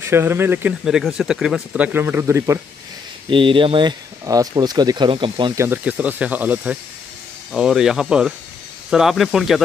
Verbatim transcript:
शहर में, लेकिन मेरे घर से तकरीबन सत्रह किलोमीटर दूरी पर ये एरिया में आस पड़ोस का दिखा रहा हूँ। कंपाउंड के अंदर किस तरह से हालत है। और यहाँ पर सर आपने फ़ोन किया था